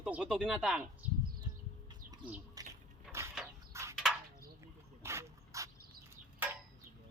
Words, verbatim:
ตกฝนตกที่หน้าต่าง